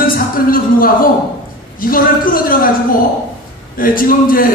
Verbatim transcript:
사건임에도 불구하고 이거를 끌어들여 가지고 지금 이제